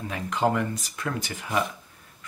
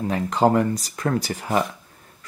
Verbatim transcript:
and then commons, primitive hut,